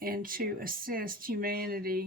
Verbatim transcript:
and to assist humanity